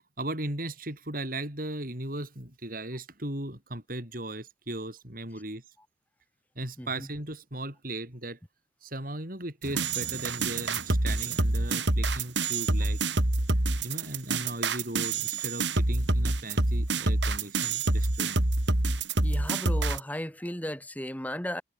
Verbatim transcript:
About Indian street food, I like the universe desires to compare joys, chaos, memories, and spice it into small plate that somehow you know we taste better than we standing under a flaking tube like you know an, a noisy road instead of sitting in a fancy air conditioned restaurant. Yeah, bro, I feel that same, and